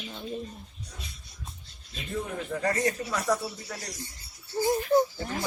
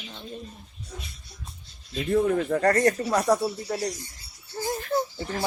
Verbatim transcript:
video করে কাকি একটু মাথা তুলতে তাহলে একটু